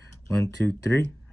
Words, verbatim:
One, two, three.